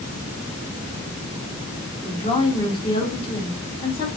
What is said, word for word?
The drawing room is the open to him, and some